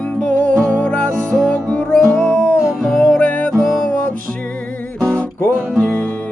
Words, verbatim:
보라 속으로 노래도 없이 꽃잎